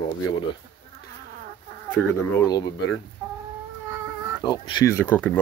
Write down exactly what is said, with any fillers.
I'll be able to figure them out a little bit better. Oh, she's the crooked mouth.